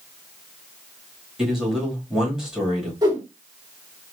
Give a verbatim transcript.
It is a little one-storied